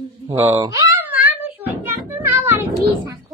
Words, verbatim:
হ্যাঁ মানুষ হইতা তো না পারে কি